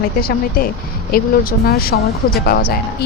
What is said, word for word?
সামলাইতে সামলাইতে এগুলোর জন্য আর সময় খুঁজে পাওয়া যায় না।